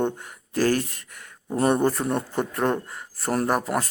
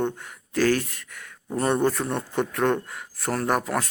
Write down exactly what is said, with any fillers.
তেইশ পুনর্বসু নক্ষত্র সন্ধ্যা পাঁচ